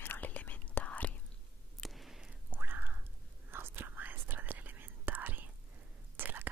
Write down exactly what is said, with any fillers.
erano le elementari. Una nostra maestra delle elementari ce la